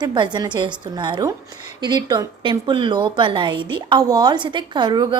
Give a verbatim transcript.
భజన చేస్తున్నారు. ఇది టెంపుల్ లోపల. ఇది ఆ వాల్స్ అయితే కరువుగా